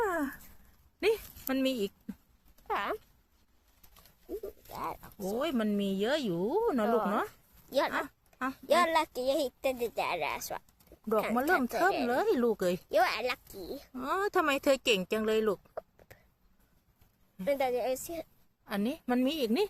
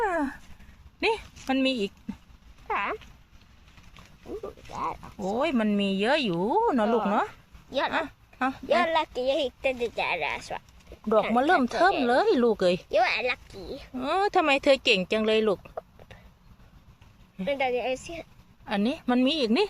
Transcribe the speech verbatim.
นี่มันมีอีกโอ้ยมันมีเยอะอยู่เนาะลูกเนาะเยอะนะเยอะลักกี้ฮิตเตอร์เดราสวะดอกมาเริ่มเทิมเลยลูกเอ้ยเยอะลักกี้เออทำไมเธอเก่งจังเลยลูกอันนี้มันมีอีกนี่